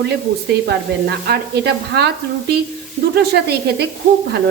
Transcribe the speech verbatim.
করলে বুঝতেই পারবেন না। আর এটা ভাত রুটি দুটোর সাথেই খেতে খুব ভালো।